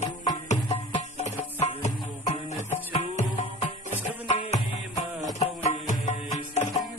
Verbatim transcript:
(no speech)